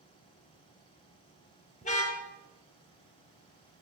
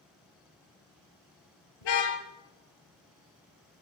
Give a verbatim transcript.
(no speech)